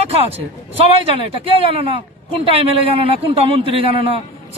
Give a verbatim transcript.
লেখা আছে, সবাই জানে, এটা কে জানে না? কোনটা এমএলএ জানে না, কোনটা মন্ত্রী জানে না?